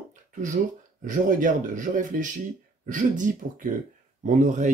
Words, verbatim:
Toujours, je regarde, je réfléchis, je dis pour que mon oreille